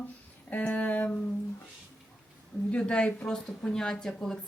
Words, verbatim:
е, в людей просто поняття колекціонерів.